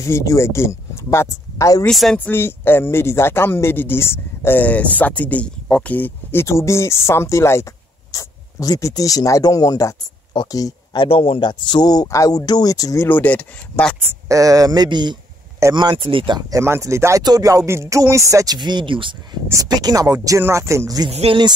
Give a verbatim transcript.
video again, but I recently uh, made it. I can't make it this uh, Saturday. Okay, it will be something like repetition. I don't want that. Okay, I don't want that. So I will do it reloaded, but uh, maybe a month later. A month later. I told you I will be doing such videos, speaking about general things, revealing